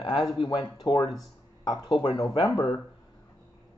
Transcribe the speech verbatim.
as we went towards October, November,